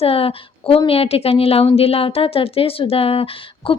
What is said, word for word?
अ, कोंब या ठिकाणी लावून दिला होता तर ते सुद्धा खूप